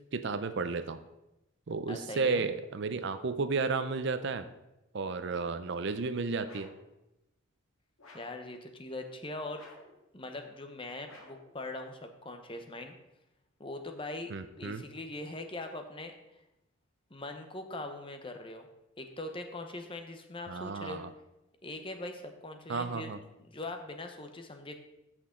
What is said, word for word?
किताबें पढ़ लेता हूँ। तो हाँ, उससे सही है। मेरी आंखों को भी आराम मिल जाता है और नॉलेज भी मिल जाती है। यार ये तो चीज़ अच्छी है। और मतलब जो मैं बुक पढ़ रहा हूँ सबकॉन्शियस माइंड, वो तो भाई हम्म हम्म बेसिकली ये है कि आप अपने मन को काबू में कर रहे हो। एक तो होता है कॉन्शियस माइंड जिसमें आप सोच रहे हो, हाँ एक है भाई सबकॉन्शियस हाँ माइंड हाँ हाँ जो जो आप बिना सोचे समझे